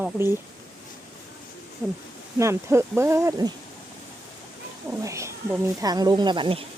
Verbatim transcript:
ออกดีน้ำเถอะเบิดนี่โอ้ยบ่มีทางลงแล้วบัดนี้